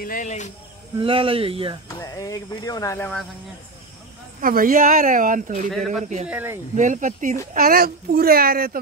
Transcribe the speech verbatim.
ले ले ले ले भैया एक वीडियो बना ले हमारे संगे। अब भैया आ रहे हैं थोड़ी देर और क्या बेलपत्ती। अरे पूरे आ रहे तो